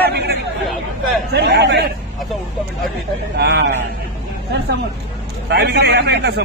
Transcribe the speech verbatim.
असं उलटा सर समोर साहेब